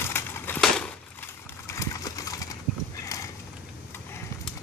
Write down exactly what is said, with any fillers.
(no speech)